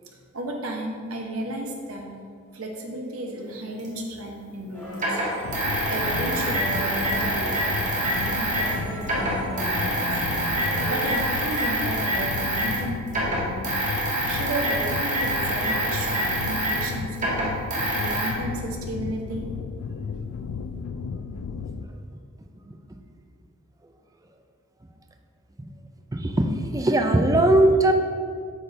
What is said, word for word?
Over time, I realized that flexibility is a hidden strength in business. The potential for creativity and adaptability are limitless. But I often wonder about long-term impact. Should I rely on design short-term efficiency or long-term sustainability? Yeah, long term